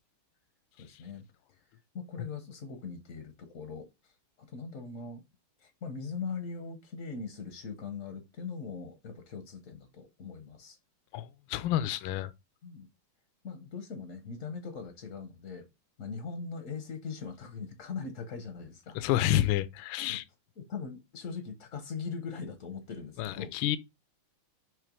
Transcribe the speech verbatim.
そうですね。まあ、これがすごく似ているところ。あとなんだろうな。まあ、水回りをきれいにする習慣があるっていうのも、やっぱ共通点だと思います。あ、そうなんですね。うん。まあ、どうしてもね、見た目とかが違うので、まあ、日本の衛生基準は特にかなり高いじゃないですか。そうですね。多分、正直高すぎるぐらいだと思ってるんですけまあ、ど、聞